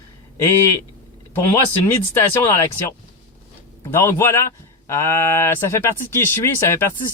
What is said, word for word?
Et pour moi, c'est une méditation dans l'action. Donc voilà, euh, ça fait partie de qui je suis, ça fait partie